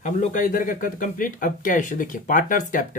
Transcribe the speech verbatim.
हम लोग का इधर का कंप्लीट। अब कैश देखिए, पार्टनर्स कैपिटल